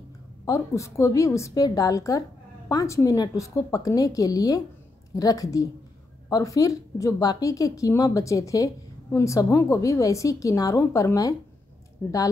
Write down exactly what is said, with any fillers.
और उसको भी उस पर डालकर पाँच मिनट उसको पकने के लिए रख दी। और फिर जो बाकी के कीमा बचे थे उन सबों को भी वैसी किनारों पर मैं डाल